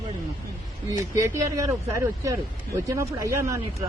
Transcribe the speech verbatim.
ఈ కేటీఆర్ గారు ఒకసారి వచ్చారు, వచ్చినప్పుడు అయ్యా నా